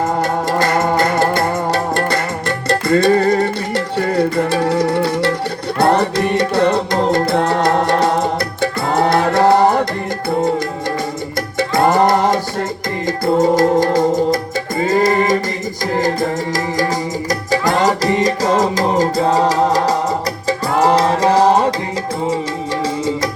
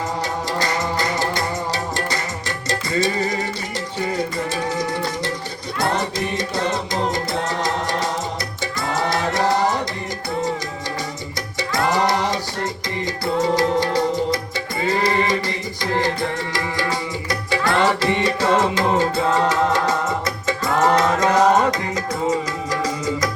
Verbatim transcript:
ప్రేమించెదను అధికముగా ఆరాధితో ఆసక్తితో ప్రేమించెదను అధికముగా ఆరాధితో